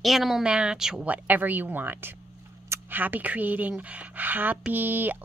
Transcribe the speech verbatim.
animal match, whatever you want. Happy creating, happy